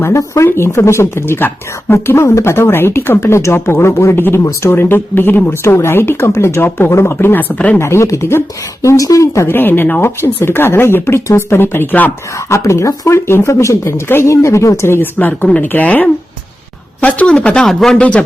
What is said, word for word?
Full information தெரிஞ்சுக்க. முக்கியமா வந்து பார்த்தா ஒரு ஐடி கம்பெனில ஜாப் போகணும், ஒரு டிகிரி முடிச்சிட்டோம், ரெண்டு டிகிரி முடிச்சிட்டோம், ஒரு ஐடி கம்பெனில ஜாப் போகணும் அப்படின்னு ஆசைப்படுற நிறைய பேருக்கு இன்ஜினியரிங் தவிர என்னென்ன ஆப்ஷன்ஸ் இருக்கு, அதெல்லாம் எப்படி சூஸ் பண்ணி படிக்கலாம் அப்படிங்கிற ஃபுல் இன்ஃபர்மேஷன் தெரிஞ்சுக்க இந்த வீடியோ யூஸ்ஃபுல்லா இருக்கும்னு நினைக்கிறேன். ஃபர்ஸ்ட் வந்து பார்த்தா அட்வான்டேஜ்